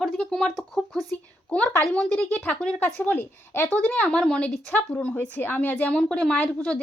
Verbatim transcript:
অপরদিকে কুমার তো খুব খুশি। কুমার কালী মন্দিরে গিয়ে ঠাকুরের কাছে বলে, এতদিনে আমার মনের ইচ্ছা পূরণ হয়েছে, আমি আজ এমন করে মায়ের পুজো